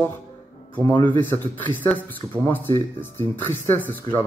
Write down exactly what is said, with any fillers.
pour m'enlever cette tristesse, parce que pour moi c'était une tristesse ce que j'avais